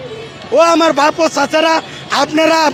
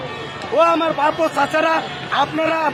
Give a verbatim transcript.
ও আমার বাপ ও চাচারা, আপনারা